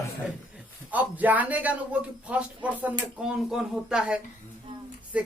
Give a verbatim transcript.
अब जानेगा ना वो कि फर्स्ट पर्सन में कौन कौन होता है,